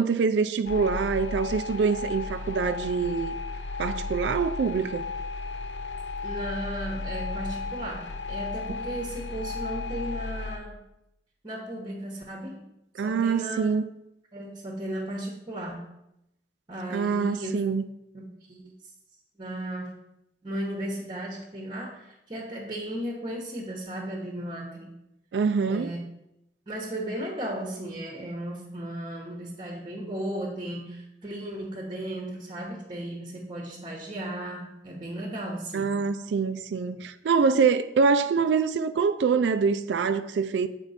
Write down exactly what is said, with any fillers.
Você fez vestibular e tal, você estudou em, em faculdade particular ou pública? Na é, particular. É até porque esse curso não tem na, na pública, sabe? Só Ah, tem na, sim. é, só tem na particular. Ah, Aí eu sim. eu fiz na uma universidade que tem lá, que é até bem reconhecida, sabe, ali no Acre. Aham. Mas foi bem legal, assim, é, é uma, uma universidade bem boa, tem clínica dentro, sabe? Que daí você pode estagiar, é bem legal, assim. Ah, sim, sim. Não, você, eu acho que uma vez você me contou, né, do estágio que você fez